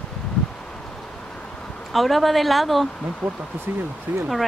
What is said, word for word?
Ahora va de lado. No importa, tú síguelo, síguelo. All right.